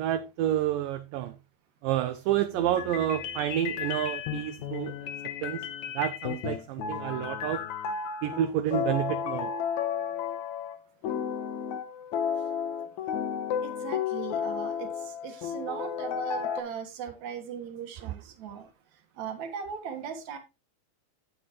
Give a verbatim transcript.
that uh, term. Uh, so it's about uh, finding inner peace through acceptance. That sounds like something a lot of people couldn't benefit more. Exactly. Uh, it's it's not about uh, surprising emotions, no, uh, but about understanding